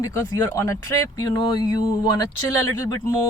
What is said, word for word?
because you're on a trip, you know, you want to chill a little bit more.